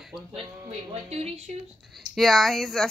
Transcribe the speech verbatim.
Wait, what duty shoes? Yeah, he's a